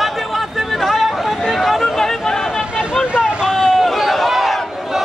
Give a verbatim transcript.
आदिवासी विधायक मंत्री कानून नहीं बनाने पर मुर्दाबाद।